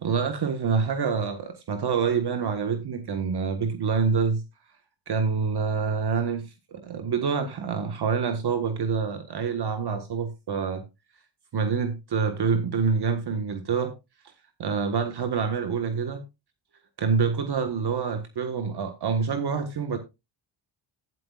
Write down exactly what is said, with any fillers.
والله آخر حاجة سمعتها قريب يعني وعجبتني كان بيكي بلايندرز. كان آه، يعني في- بيدور عن ح- حوالين عصابة كده، عيلة عاملة عصابة في في مدينة آه، بر- برمنجهام في إنجلترا. آه، بعد الحرب العالمية الأولى كده. كان بيقودها اللي هو كبيرهم أو أو مش أكبر واحد فيهم،